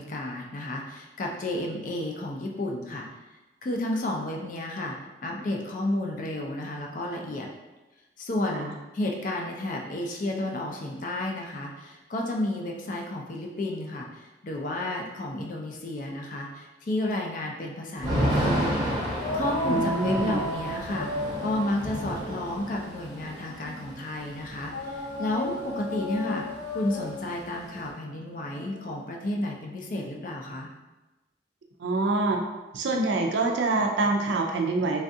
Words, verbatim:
ริกานะคะกับ เจ เอ็ม เอ ของญี่ปุ่นค่ะคือทั้งสองเว็บนี้ค่ะอัปเดตข้อมูลเร็วนะคะแล้วก็ละเอียดส่วนเหตุการณ์ในแถบเอเชียตะวันออกเฉียงใต้นะคะก็จะมีเว็บไซต์ของฟิลิปปินส์ค่ะหรือว่าของอินโดนีเซียนะคะที่รายงานเป็นภาษาข้อมูลจากเว็บเหล่านี้ค่ะก็มักจะสอดคล้องกับหน่วยงานทางการของไทยนะคะแล้วปกติเนี่ยค่ะคุณสนใจตามข่าวแผ่นดินไหวของประเทศไหนเป็นพิเศษหรือเปล่าคะอ๋อส่วนใหญ่ก็จะตามข่าวแผ่นดินไหว